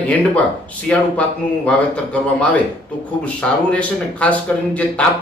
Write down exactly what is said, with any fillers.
એન્ડમાં શિયાળુ પાકનું વાવેતર કરવામાં આવે તો ખૂબ સારું રહેશે ને ખાસ કરીને જે તાપ